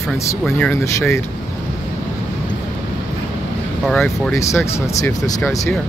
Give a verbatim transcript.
When you're in the shade. All right, forty-six. Let's see if this guy's here.